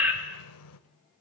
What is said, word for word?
(no speech)